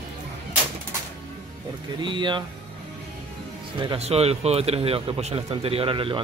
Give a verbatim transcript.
Porquería. Se me cayó el juego de tres dedos que puse en la estantería, ahora lo levanto.